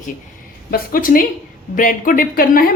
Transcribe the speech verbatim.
बस कुछ नहीं, ब्रेड को डिप करना है